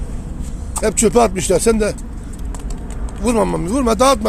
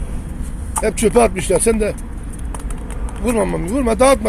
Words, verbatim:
Hep çöpe atmışlar. Sen de vurma, vurma, dağıtma.